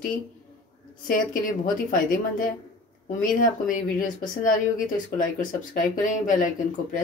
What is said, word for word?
सेहत के लिए बहुत ही फ़ायदेमंद है। उम्मीद है आपको मेरी वीडियोस पसंद आ रही होगी, तो इसको लाइक और सब्सक्राइब करें, बेल आइकन को प्रेस